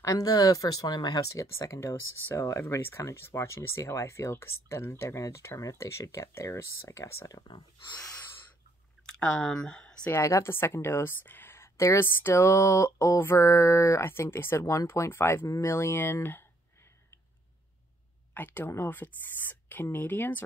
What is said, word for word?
I'm the first one in my house to get the second dose, so everybody's kind of just watching to see how I feel, because then they're going to determine if they should get theirs, I guess. I don't know. Um, so yeah, I got the second dose. There is still over, I think they said one point five million. I don't know if it's Canadians